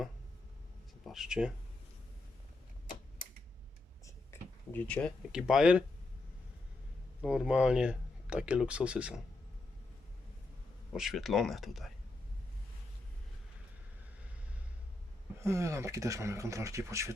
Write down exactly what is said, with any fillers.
Zobaczcie. Widzicie? Jaki bajer? Normalnie takie luksusy są oświetlone tutaj. Lampki też mamy kontrolki podświetlone.